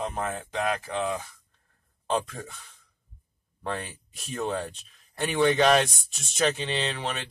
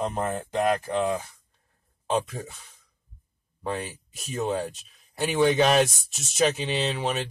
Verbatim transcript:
on my back, uh, up my heel edge. Anyway, guys, just checking in. Wanted